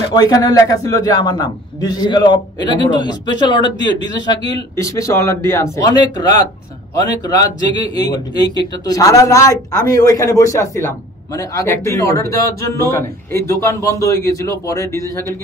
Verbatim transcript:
ওইখানেও লেখা ছিল যে আমার নাম ডিজে শাকিল। এটা কিন্তু স্পেশাল অর্ডার দিয়ে ডিজে শাকিল স্পেশাল অর্ডার দিয়ে আনছে। অনেক রাত অনেক রাত জেগে এই এই কেকটা তৈরি, সারা রাত আমি ওইখানে বসে আসছিলাম, মানে আগের দিন অর্ডার দেওয়ার জন্য এই দোকান বন্ধ হয়ে গিয়েছিল। পরে ডিজে শাকিল